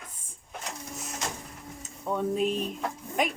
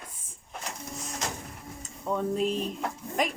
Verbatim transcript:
on the